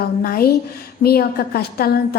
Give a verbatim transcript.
ఉన్నాయి. మీ యొక్క కష్టాలను